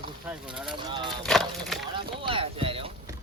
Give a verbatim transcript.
થાય પણ આડા બહુ આયા છે યાર